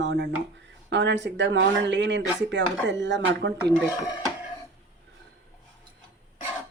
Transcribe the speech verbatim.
ಮಾವಿನ ಹಣ್ಣು ಮಾವಿನ ಹಣ್ಣು ಸಿಕ್ಕಿದಾಗ ಮಾವಿನ ಹಣ್ಣಲ್ಲಿ ಏನೇನು ರೆಸಿಪಿ ಆಗುತ್ತೋ ಎಲ್ಲ ಮಾಡ್ಕೊಂಡು ತಿನ್ನಬೇಕು.